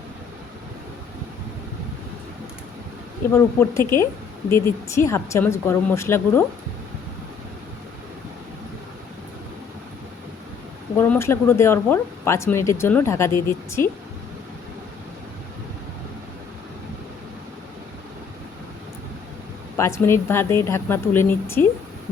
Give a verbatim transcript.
এবার উপর থেকে দিয়ে দিচ্ছি হাফ চামচ গরম মশলা গুঁড়ো। গরম মশলা গুঁড়ো দেওয়ার পর পাঁচ মিনিটের জন্য ঢাকা দিয়ে দিচ্ছি। পাঁচ মিনিট বাদে ঢাকনা তুলে নিচ্ছি।